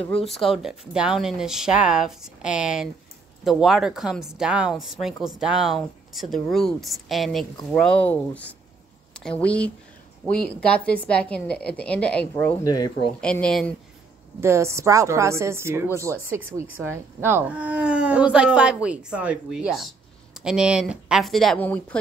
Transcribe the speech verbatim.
The roots go down in the shaft and the water comes down, sprinkles down to the roots, and it grows. And we we got this back in the, at the end of April. In April. And then the sprout Started process was what, six weeks, right? No, uh, it was like five weeks. Five weeks. Yeah. And then after that, when we put